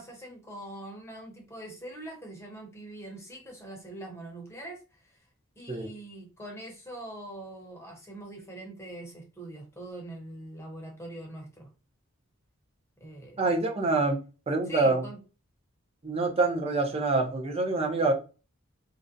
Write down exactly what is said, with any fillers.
se hacen con una, un tipo de células que se llaman P B M C, que son las células mononucleares, y sí. Con eso hacemos diferentes estudios, todo en el laboratorio nuestro. Eh, ah, y tengo una pregunta sí, con... no tan relacionada, porque yo tengo una amiga